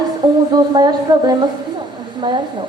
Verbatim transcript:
Um dos maiores problemas, não, um dos maiores não,